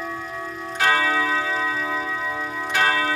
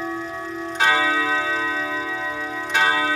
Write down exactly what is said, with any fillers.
(no speech)